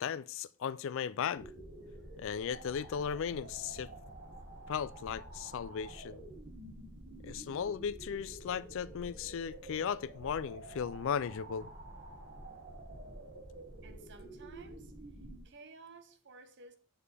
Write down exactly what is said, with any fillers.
tents onto my bag, and yet the little remaining sip felt like salvation. Small victories like that makes a chaotic morning feel manageable. And sometimes chaos forces